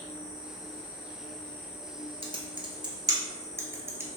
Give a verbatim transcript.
(no speech)